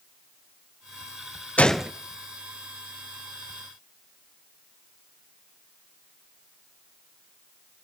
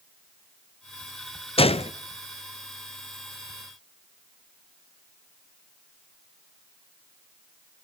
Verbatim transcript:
(no speech)